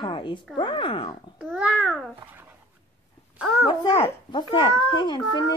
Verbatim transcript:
car is brown. Brown. Oh, what's that? What's that? Hang and finish.